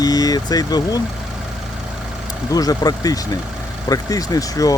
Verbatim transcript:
І цей двигун дуже практичний. Практичний, що